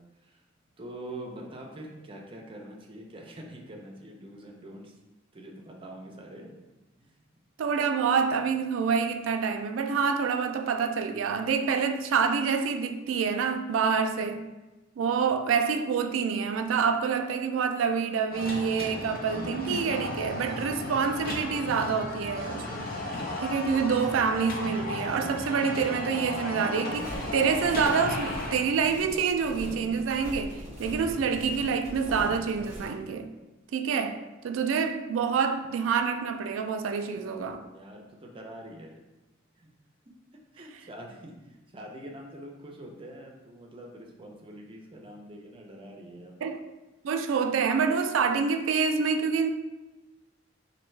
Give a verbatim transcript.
तो बता फिर क्या क्या करना चाहिए क्या क्या नहीं करना चाहिए, डूज एंड डोंट्स। तुझे तो पता होंगे सारे। थोड़ा बहुत अभी हुआ ही कितना टाइम है, बट हाँ थोड़ा बहुत तो पता चल गया। देख पहले शादी जैसी दिखती है ना बाहर से, वो वैसी होती नहीं है। मतलब आपको लगता है कि बहुत लवी डवी ये कपल थी, ठीक है ठीक है, बट रिस्पॉन्सिबिलिटी ज्यादा होती है कुछ। ठीक है, क्योंकि दो फैमिलीज मिल रही है, और सबसे बड़ी तेरे में तो ये जिम्मेदारी है कि तेरे से ज्यादा उस तेरी लाइफ भी चेंज होगी, चेंजेस आएंगे, लेकिन उस लड़की की लाइफ में ज्यादा चेंजेस आएंगे। ठीक है, तो तुझे बहुत ध्यान रखना पड़ेगा बहुत सारी चीजों का। यार तू तो डरा रही है। शादी शादी के नाम से लोग खुश होते हैं, तू मतलब रिस्पॉन्सिबिलिटीज का नाम लेके ना डरा रही है अब। खुश होते हैं बट वो स्टार्टिंग के फेज में, क्योंकि